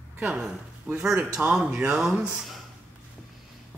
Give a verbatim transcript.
Coming. We've heard of Tom Jones.